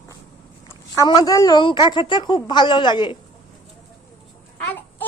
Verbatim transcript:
আমাদের লঙ্কা খেতে খুব ভালো লাগে।